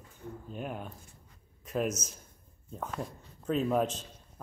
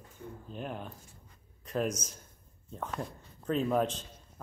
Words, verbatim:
Yeah, because you know, pretty much